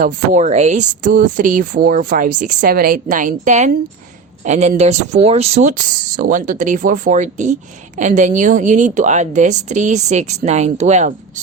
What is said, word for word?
four ace, two, three, four, five, six, seven, eight, nine, ten. And then there's four suits. So one, two, three, four, forty. And then you, you need to add this, three, six, nine, twelve.